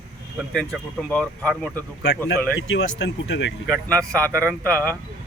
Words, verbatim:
पण त्यांच्या कुटुंबावर फार मोठं दुःख कोसळलंय. किती वाजता कुठं घडली घटना? साधारणतः